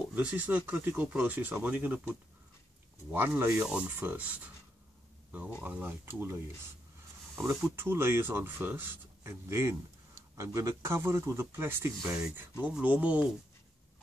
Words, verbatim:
This is the critical process. I'm only going to put one layer on first. No, I like two layers. I'm going to put two layers on first, and then I'm going to cover it with a plastic bag. Normal